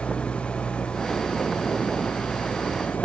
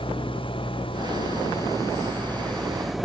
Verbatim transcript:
(no speech)